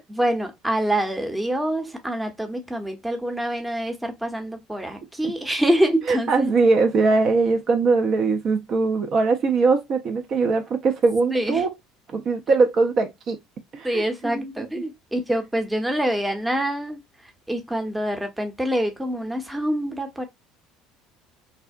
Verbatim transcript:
Bueno, a la de Dios, anatómicamente alguna vena debe estar pasando por aquí. Entonces, Así es, ya ahí es cuando le dices tú, ahora sí Dios me tienes que ayudar porque según sí, tú pusiste las cosas aquí. sí, exacto. Y yo, pues yo no le veía nada. Y cuando de repente le vi como una sombra por